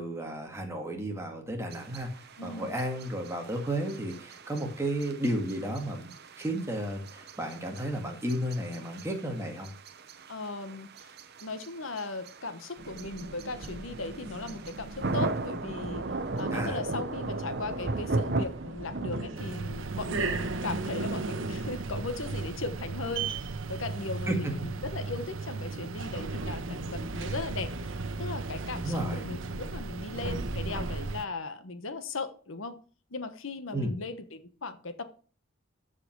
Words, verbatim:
từ Hà Nội đi vào tới Đà Nẵng ha, vào Hội An rồi vào tới Huế, thì có một cái điều gì đó mà khiến cho bạn cảm thấy là bạn yêu nơi này hay bạn ghét nơi này không? Ờm, nói chung là cảm xúc của mình với cả chuyến đi đấy thì nó là một cái cảm xúc tốt, bởi vì à, nói chung là sau khi mà trải qua cái cái sự việc lạc đường ấy thì mọi người cảm thấy là mọi người có một chút gì đấy trưởng thành hơn, với cả điều mà mình rất là yêu thích trong cái chuyến đi đấy thì là là nó rất là đẹp, tức là cái cảm Đúng xúc rồi. của mình lúc mà mình đi lên cái đèo đấy là mình rất là sợ đúng không, nhưng mà khi mà mình Ừ. lên được đến khoảng cái tập